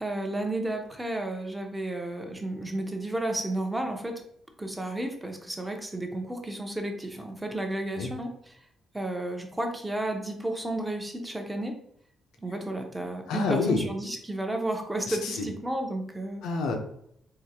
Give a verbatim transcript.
Heu, l'année d'après, heu, j'avais, heu, je m je m'étais dit: «Voilà, c'est normal en fait que ça arrive», parce que c'est vrai que c'est des concours qui sont sélectifs, hein. En fait, Oui. l'agrégation, heu, je crois qu'il y a dix pour cent de réussite chaque année. En fait, voilà, tu as une Ah personne sur oui! dix qui va l'avoir quoi, C c'est statistiquement donc heu ah!